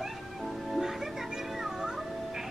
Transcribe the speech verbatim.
まだ食べるの？